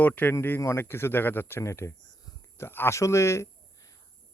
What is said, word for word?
trending অনেক কিছু দেখা যাচ্ছে নেটে, তো আসলে